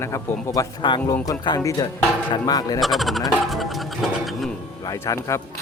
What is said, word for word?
นะครับผมเพราะว่าทางลงค่อนข้างที่จะชันมากเลยนะครับผมนะหลายชั้นครับ